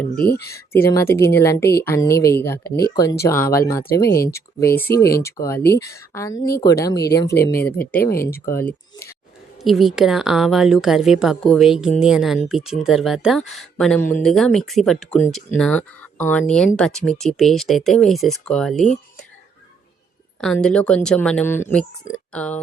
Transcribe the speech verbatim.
వేయించుకోండి. తిరుమతి గింజలు అంటే అన్నీ వేయగాకండి, కొంచెం ఆవాలు మాత్రమే వేయించు వేసి వేయించుకోవాలి. అన్నీ కూడా మీడియం ఫ్లేమ్ మీద పెట్టే వేయించుకోవాలి. ఇవి ఇక్కడ ఆవాలు కరివేపాకు వేగింది అని అనిపించిన తర్వాత మనం ముందుగా మిక్సీ పట్టుకున్న ఆనియన్ పచ్చిమిర్చి పేస్ట్ అయితే వేసేసుకోవాలి. అందులో కొంచెం మనం మిక్స్